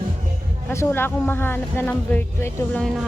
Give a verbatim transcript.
Kaso wala akong mahanap na number two. Ito lang yung